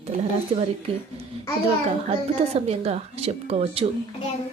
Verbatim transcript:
తులారాశి వారికి ఇది ఒక అద్భుత సమయంగా చెప్పుకోవచ్చు.